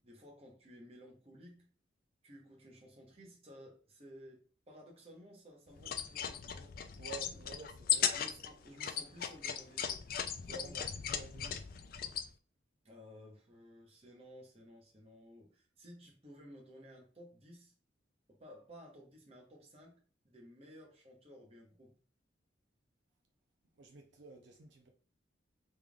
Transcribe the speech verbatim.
des fois, quand tu es mélancolique, tu écoutes une chanson triste, ça, c'est paradoxalement, ça, ça me rend. Ouais, voilà, c'est ça. Et je me sens plus euh, c'est non, c'est non, c'est non. Si tu pouvais me donner un top dix, pas, pas un top dix, mais un top cinq des meilleurs chanteurs ou bien groupes. Moi, je mets euh, Justin Timberlake.